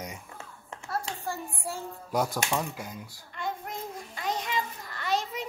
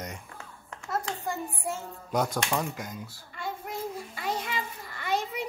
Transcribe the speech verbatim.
Lots of fun things. Lots of fun things. I bring, I have, I bring